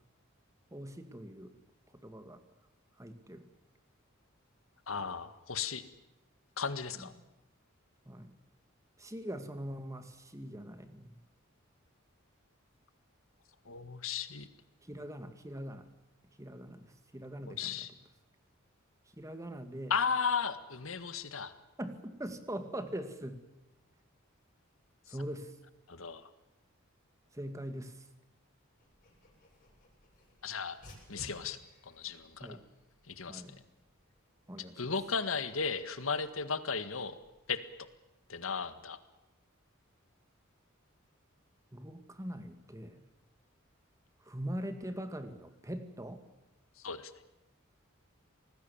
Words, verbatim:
星という言葉が入ってる。ああ、星。漢字ですか？はい。死がそのまま死じゃない。星。ひらがな、ひらがな、ひらがなです。ひらがなで書いてある。ひらがなで。ああ、梅干しだ。そうです。そうです。なるほど。正解です。あ、じゃあ、見つけました。今度自分から。はい、いきますね。はい、動かないで踏まれてばかりのペットってなんだ？動かないで踏まれてばかりのペット？そうですね。